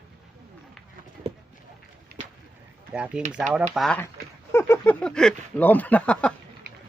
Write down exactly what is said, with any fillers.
อย่าพิงเสานะป๋าล้มนะ